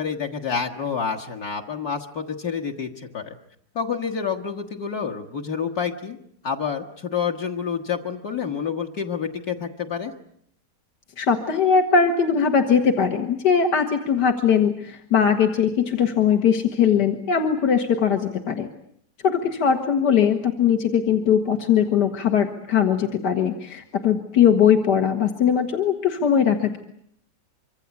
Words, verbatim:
এই দেখা যায় আগ্রহ আসে না, আবার মাঝপথে ছেড়ে দিতে ইচ্ছে করে। তখন নিজের অগ্রগতিগুলোর বুঝার উপায় কি? আবার ছোট অর্জনগুলো উদযাপন করলে মনোবল কিভাবে টিকে থাকতে পারে? সপ্তাহে একবার কিন্তু ভাবা যেতে পারে যে আজ একটু হাঁটলেন বা আগের চেয়ে কিছুটা সময় বেশি খেললেন, এমন করে আসলে করা যেতে পারে। ছোট কিছু অর্জন হলে তখন নিজেকে কিন্তু পছন্দের কোনো খাবার খাওয়ানো যেতে পারে। তারপর প্রিয় বই পড়া বা সিনেমার জন্য একটু সময় রাখা